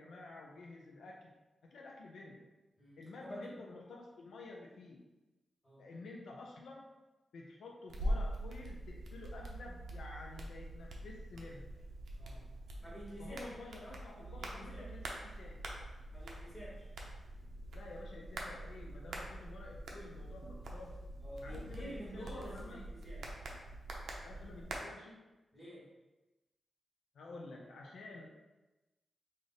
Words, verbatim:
جماعه وجهز الاكل، هتلاقي الاكل برد. إمم، هو المربد انت اللي محتفظ بالميه اللي فيه، آه. لان انت اصلا بتحطه في ورق فويل تقفله قفله يعني ما يتنفسش منه. آه، ما بيتلسعش. فهو الميه راسعه في البحر تاني. ما بيتلسعش. لا يا باشا يتلسع ايه؟ ما دام محطوط في ورق الفويل الموضوع خلصان. اه بيتهري من جوه بس ما بيتلسعش. عارف ليه ما بيتلسعش؟ ليه؟ هقول لك عشان